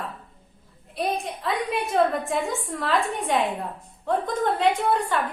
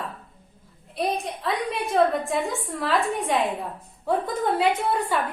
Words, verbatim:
एक अनमेच्योर बच्चा जो समाज में जाएगा और खुद को मैच्योर साबित